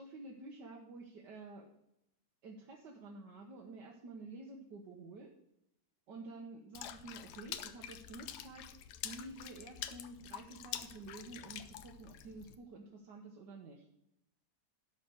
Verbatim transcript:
viele Bücher, wo ich äh, Interesse dran habe und mir erstmal eine Leseprobe hole. Und dann sage ich mir, okay, ich habe jetzt genug Zeit, diese ersten dreißig Seiten zu lesen, um zu gucken, ob dieses Buch interessant ist oder nicht.